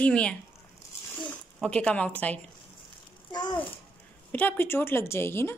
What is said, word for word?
धीमी है। Okay come outside. no. बेटा आपकी चोट लग जाएगी ना।